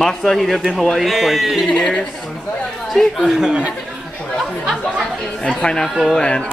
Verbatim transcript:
Masa, he lived in Hawaii for two years. And pineapple and